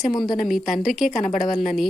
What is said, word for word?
ముందున మీ తండ్రికే కనబడవలనని